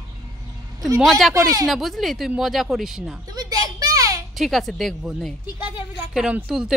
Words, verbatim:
তুই মজা করিস না বুঝলি, তুই মজা করিস না। তুমি দেখবে? ঠিক আছে দেখবো নে। ঠিক আছে আমি দেখাচ্ছি। কেরম তুলতে